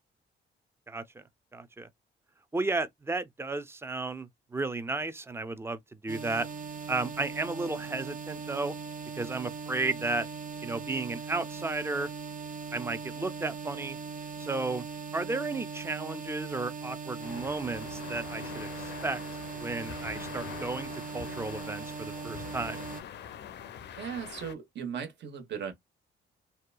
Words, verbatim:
Gotcha, gotcha. Well, yeah, that does sound really nice, and I would love to do that. Um, I am a little hesitant, though, because I'm afraid that, you know, being an outsider, I might get looked at funny. So, are there any challenges or awkward moments that I should expect when I start going to cultural events for the first time? Yeah, so you might feel a bit